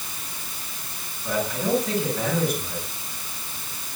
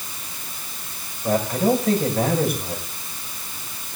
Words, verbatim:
But I don't think it matters much.